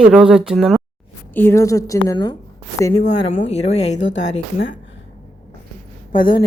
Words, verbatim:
ఈరోజు వచ్చిందను ఈరోజు వచ్చిందను శనివారము ఇరవై ఐదో తారీఖున పదో